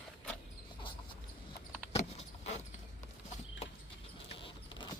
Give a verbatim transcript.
(no speech)